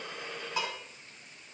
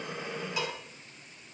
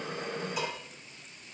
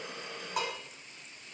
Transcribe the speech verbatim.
(no speech)